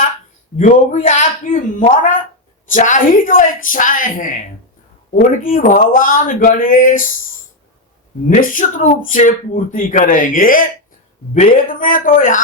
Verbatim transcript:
जो भी आपकी मन चाही जो इच्छाएं हैं उनकी भगवान गणेश निश्चित रूप से पूर्ति करेंगे। वेद में तो यहाँ